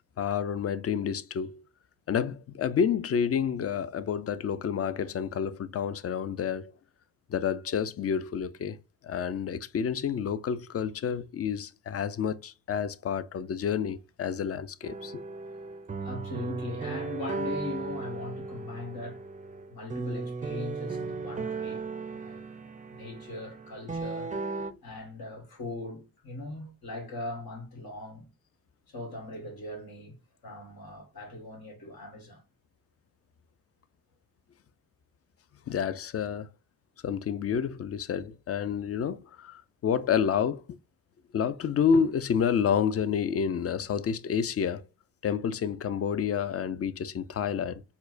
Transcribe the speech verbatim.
are on my dream list too. And I've, I've been reading uh, about that local markets and colorful towns around there that are just beautiful, okay? And experiencing local culture is as much as part of the journey as the landscapes. Absolutely. And one day, you know, I want to combine that multiple experiences in the one trip, like nature, culture, and uh, food, you know, like a month long South America journey from uh, Patagonia to Amazon. That's uh, something beautifully said. And you know what I love? Love to do a similar long journey in uh, Southeast Asia, temples in Cambodia and beaches in Thailand.